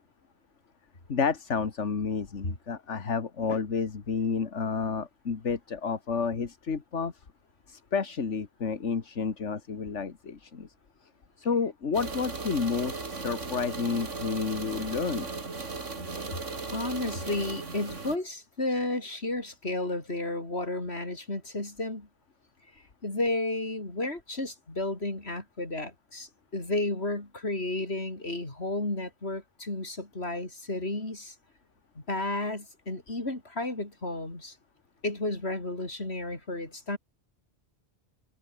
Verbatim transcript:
That sounds amazing. I have always been a bit of a history buff, especially for ancient uh, civilizations. So, what was the most surprising thing you learned? Honestly, it was the sheer scale of their water management system. They weren't just building aqueducts, they were creating a whole network to supply cities, baths, and even private homes. It was revolutionary for its time.